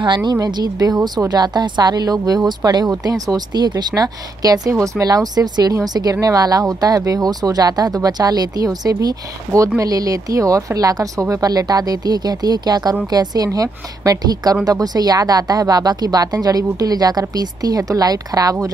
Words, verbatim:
कहानी में जीत बेहोश हो जाता है, सारे लोग बेहोश पड़े होते हैं। सोचती है कृष्णा कैसे होश में लाऊं, सिर्फ सीढ़ियों से गिरने वाला होता है, बेहोश हो जाता है तो बचा लेती है, उसे भी गोद में ले लेती है और फिर लाकर सोफे पर लेटा देती है। कहती है क्या करूं, कैसे इन्हें मैं ठीक करूं। तब उसे याद आता है बाबा की बातें, जड़ी बूटी ले जाकर पीसती है तो लाइट खराब हो